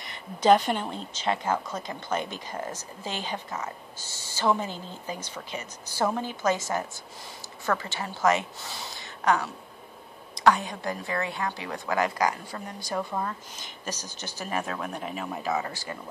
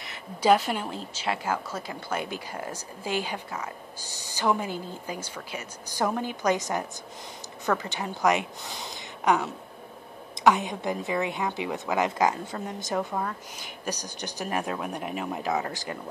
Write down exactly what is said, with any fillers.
definitely check out Click and Play because they have got so many neat things for kids. So many play sets for pretend play. Um, I have been very happy with what I've gotten from them so far. This is just another one that I know my daughter's going to